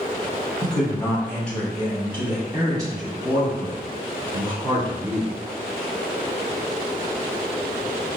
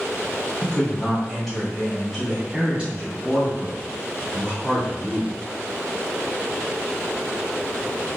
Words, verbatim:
He could not enter again into the heritage of boyhood and the heart of youth.